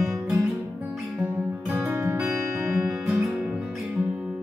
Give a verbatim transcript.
(no speech)